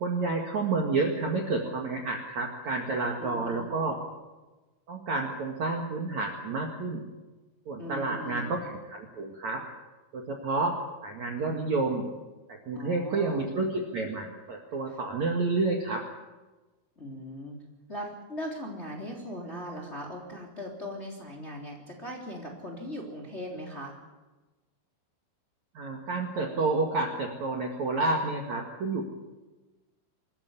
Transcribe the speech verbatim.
คนย้ายเข้าเมืองเยอะทำให้เกิดความแออัดครับการจราจรแล้วก็ต้องการโครงสร้างพื้นฐานมากขึ้นส่วนอืตลาดงานก็มแข่งขันสูงครับโดยเฉพาะสายงานยอดนิยมแต่กรุงอ๋อเทพก็ยังมีธุรกิจใหม่ๆเปิดตัวต่อเนื่องเรื่อยๆครับ อืมแล้วเลือกทำงานที่โคราชล่ะคะโอกาสเติบโตในสายงานเนี่ยจะใกล้เคียงกับคนที่อยู่กรุงเทพไหมคะอ่าการเติบโตโอกาสเติบโตในโคราชเนี่ยครับขึ้นอยู่